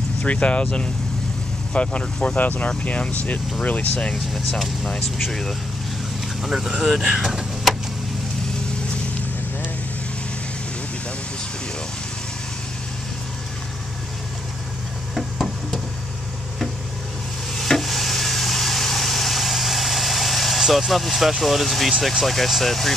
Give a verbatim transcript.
three thousand five hundred, four thousand R P Ms. It really sings and it sounds nice. Let me show you the under the hood. And then we'll be done with this video. So it's nothing special. It is a V six, like I said, three